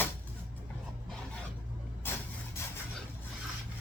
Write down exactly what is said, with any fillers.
(no speech)